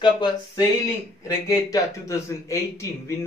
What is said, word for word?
Cup Sailing Regatta twenty eighteen winner